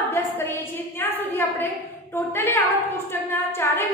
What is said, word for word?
અભ્યાસ કરીએ છીએ ત્યાં સુધી આપણે ટોટલી આવક કોષ્ટકના ચારે